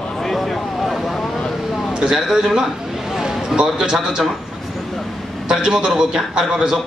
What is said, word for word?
तो ज़्यादा तो जुमला और क्यों छातो चमा तर्जुमा तो रुको क्या अरबा बेसो